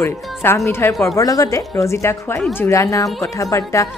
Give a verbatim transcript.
চাহ মিঠাইৰ পৰ্বৰ লগতে ৰজিতা খুৱাই জোৰা নাম কথা বাৰ্তা